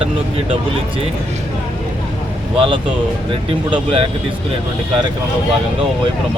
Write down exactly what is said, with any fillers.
నొక్కి డబ్బులు ఇచ్చి వాళ్ళతో రెట్టింపు డబ్బులు వెనక్కి తీసుకునేటువంటి కార్యక్రమంలో భాగంగా ఓవైపున